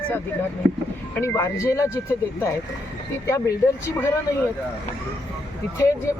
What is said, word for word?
अधिकार नाही आणि वारजेला जिथे देत आहेत ती त्या बिल्डरची घरं नाही आहेत. तिथे जे